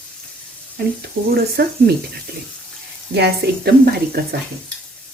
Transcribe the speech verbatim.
आणि थोडंसं मीठ घातले. गॅस एकदम बारीकच आहे.